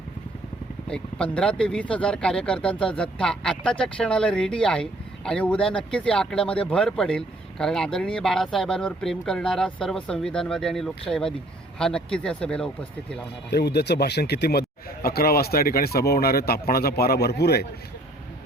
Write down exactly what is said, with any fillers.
एक पंधरा ते वीस हजार कार्यकर्त्यांचा जथ्था आत्ताच्या क्षणाला रेडी आहे आणि उद्या नक्कीच या आकड्यामध्ये भर पडेल, कारण आदरणीय बाळासाहेबांवर प्रेम करणारा सर्व संविधानवादी आणि लोकशाहीवादी हा नक्कीच या सभेला उपस्थिती लावणार आहे. उद्याचं भाषण किती मत अकरा वाजता या ठिकाणी सभा होणार आहे. तापमानाचा पारा भरपूर आहे.